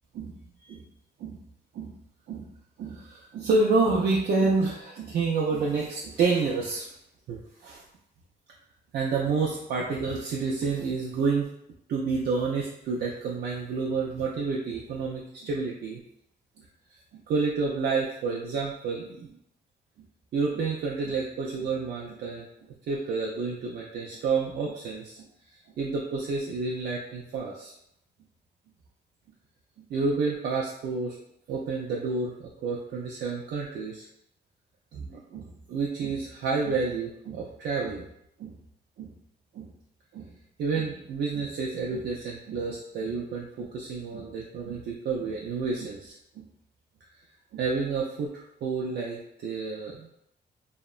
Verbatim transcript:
So, you know, we can think about the next ten years, and the most particle citizen is going to be the honest to that combine global mobility, economic stability, quality of life. For example, European countries like Portugal, Malta, and Cyprus are going to maintain strong options if the process is in lightning fast. European passports open the door across twenty-seven countries, which is high value of travel. Even businesses, education plus the European focusing on the economic recovery and innovations. Having a foothold like the